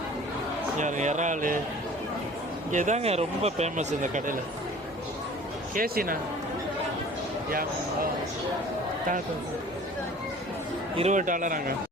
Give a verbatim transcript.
இறால் இங்கே தாங்க ரொம்ப ஃபேமஸ் இந்த கடையில். கேசிண்ணா யா இருபது டாலராங்க.